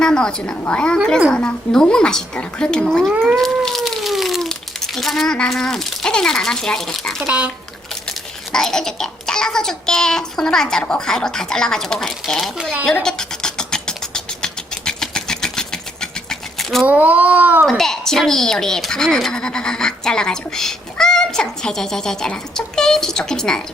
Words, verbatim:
넣어주는 거야. 음. 그래서 나 너무 맛있더라. 그렇게 음. 먹으니까. 이거는 나는 애들이나 나눠 줘야 되겠다. 그래. 나 이거 줄게. 잘라서 줄게. 손으로 안 자르고 가위로 다 잘라가지고 갈게. 그래. 요렇게 오. 어때? 지렁이 요리 파바바바바바박 잘라가지고 엄청 잘잘잘잘 잘라서 조금씩 조금씩 나눠줘.